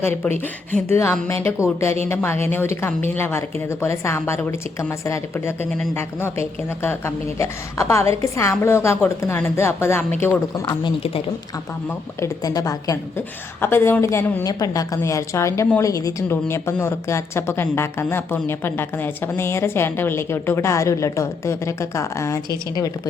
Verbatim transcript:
അരിപ്പൊടി. ഇത് അമ്മേൻ്റെ കൂട്ടുകാരീൻ്റെ മകനെ ഒരു കമ്പനിയിലാണ് വർക്കുന്നത്. ഇതുപോലെ സാമ്പാർ പൊടി, ചിക്കൻ മസാല, അരിപ്പൊടി ഇതൊക്കെ ഇങ്ങനെ ഉണ്ടാക്കുന്നു, പാക്ക് ചെയ്യുന്നൊക്കെ കമ്പനിയിട്ട്. അപ്പോൾ അവർക്ക് സാമ്പിൾ നോക്കാൻ കൊടുക്കുന്നതാണിത്. അപ്പോൾ അത് അമ്മയ്ക്ക് കൊടുക്കും, അമ്മ എനിക്ക് തരും. അപ്പോൾ അമ്മ എടുത്തതിൻ്റെ ബാക്കിയാണിത്. അപ്പോൾ ഇതുകൊണ്ട് ഞാൻ ഉണ്ണിയപ്പം ഉണ്ടാക്കാമെന്ന് വിചാരിച്ചു. അതിൻ്റെ മോൾ എഴുതിയിട്ടുണ്ട് ഉണ്ണിയപ്പം നുറുക്ക് അച്ചപ്പൊക്കെ ഉണ്ടാക്കാമെന്ന്. അപ്പോൾ ഉണ്ണിയപ്പം ഉണ്ടാക്കാമെന്ന് വിചാരിച്ചു. അപ്പോൾ നേരെ ചേട്ടൻ്റെ വീട്ടിലേക്ക് വിട്ടു. ഇവിടെ ആരും ഇല്ല കേട്ടോ, ഇവരൊക്കെ ചേച്ചീൻ്റെ വീട്ടിൽ പോയി.